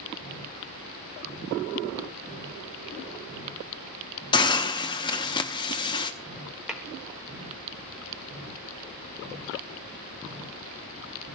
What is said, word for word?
(no speech)